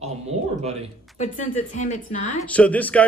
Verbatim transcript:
Oh, more, buddy. But since it's him, it's not? So this guy